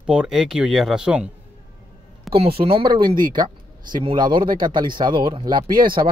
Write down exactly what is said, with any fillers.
por X o Y razón. Como su nombre lo indica, simulador de catalizador, la pieza va